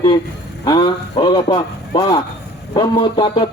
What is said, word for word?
ಹೋಗಪ್ಪ ಬಾ ದಮ್ಮು ತಾಕತ್